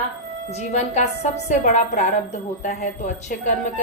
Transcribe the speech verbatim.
जीवन का सबसे बड़ा प्रारब्ध होता है, तो अच्छे कर्म